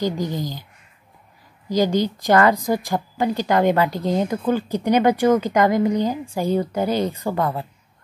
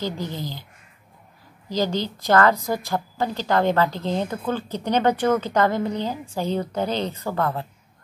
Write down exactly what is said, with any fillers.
के दी गई हैं। यदि चार सौ छप्पन किताबें बांटी गई हैं तो कुल कितने बच्चों को किताबें मिली हैं? सही उत्तर है एक सौ बावन।